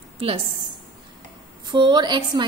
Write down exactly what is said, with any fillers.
plus four x